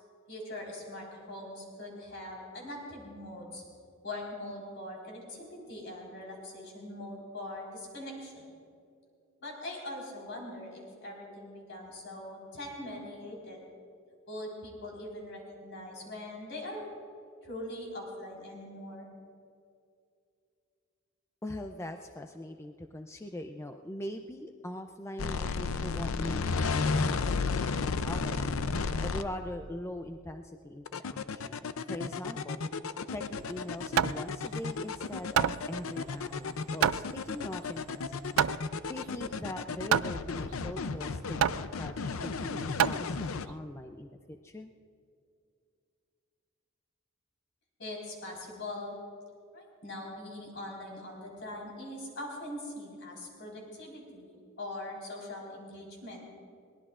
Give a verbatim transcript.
Future smart homes could have inactive modes, work mode for connectivity and relaxation mode for disconnection. But I also wonder if everything becomes so tech mediated, would people even recognize when they are truly offline anymore? Well, that's fascinating to consider. You know, maybe offline efficiency won't mean others, but rather low intensity interaction. For example, checking emails once a day instead of every hour. Well, speaking of intensity, do you think that there will be social stigma attached to being constantly online in the future? It's possible. Right now, being online all the time is often seen as productivity or social engagement.